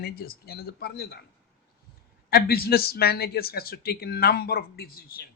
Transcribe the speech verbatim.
managers, ഞാനത് പറഞ്ഞതാണ്. A business manager has to take a number of decisions.